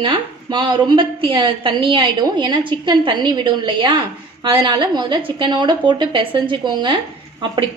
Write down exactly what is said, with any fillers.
ரொம்ப தண்ணி ஆயிடும். ஏன்னா சிக்கன் தண்ணி விடும் இல்லையா, அதனால முதல்ல சிக்கனோட போட்டு பிசைஞ்சுக்கோங்க. அப்படி